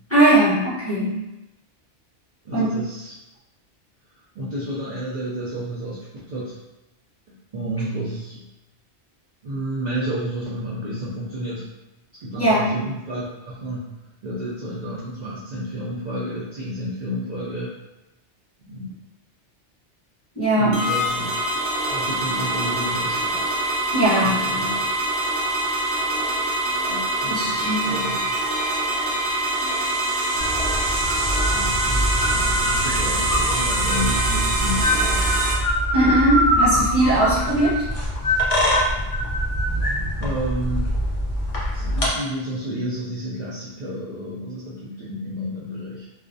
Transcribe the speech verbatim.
Ah ja, okay. Also Und das und das war dann eine der der Sachen, die's ausgespuckt hat. Und okay. was hm, meines Erachtens was am am besten funktioniert. Es gibt dann Ja. manche Umfragen, ja, die zahlen dann zwanzig Cent für Umfrage, zehn Cent für Umfrage. Hm. Ja. Und da da sieht man schon, wie das ist. Ja. Funktioniert. Das stimmt. Aber sogar sogar mal mal nicht so ziemlich gut. Mhm. Hast du viel ausprobiert? Ähm, s ich würde jetzt auch so eher so diese Klassiker, was es da gibt im im Online-Bereich.